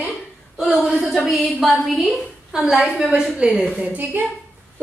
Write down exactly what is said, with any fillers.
तो लोगों ने सोचा भाई एक बार में ही हम लाइफ मेंबरशिप ले लेते हैं, ठीक है।